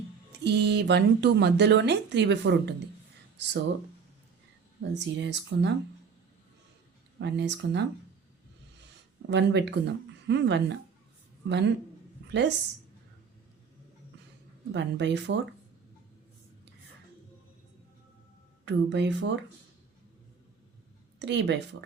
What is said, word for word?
ఈ one two మధ్యలోనే three by four ఉంటుంది. సో జీరో వేసుకుందాం, వన్ వేసుకుందాం, వన్ పెట్టుకుందాం. One one plus one by four, two by four, three by four.